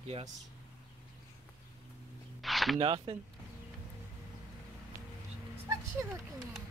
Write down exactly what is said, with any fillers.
Yes. Nothing? What you looking at?